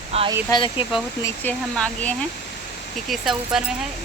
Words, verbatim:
इधर देखिए बहुत नीचे हम आ गए हैं क्योंकि सब ऊपर में है।